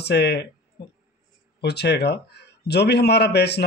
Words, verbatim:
से पूछेगा जो भी हमारा बैच